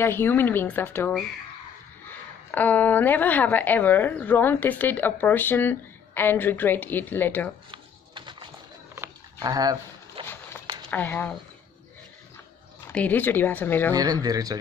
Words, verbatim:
They are human beings after all. Uh, never have I ever wrong tasted a portion and regret it later. I have. I have. धेरै चोटी भएको छ मेरो. मेरो पनि धेरै चोटी.